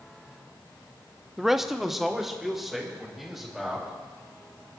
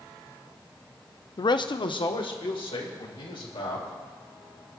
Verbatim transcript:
The rest of us always feel safe when he is about.